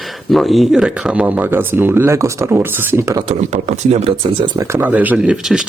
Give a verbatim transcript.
No i reklama magazynu LEGO Star Wars z Imperatorem Palpatinem. Recenzja jest na kanale, jeżeli nie widzieliście